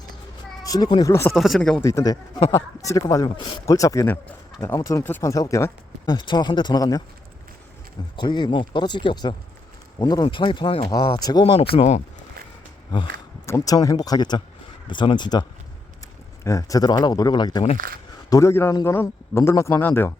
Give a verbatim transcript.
실리콘이 흘러서 떨어지는 경우도 있던데 실리콘 맞으면 골치 아프겠네요. 네, 아무튼 표지판 세워볼게요. 네, 차 한 대 더 나갔네요. 네, 거의 뭐 떨어질 게 없어요. 오늘은 편하게 편하게. 와, 재고만 없으면 어, 엄청 행복하겠죠. 근데 저는 진짜 예, 제대로 하려고 노력을 하기 때문에, 노력이라는 거는 놈들만큼 하면 안 돼요.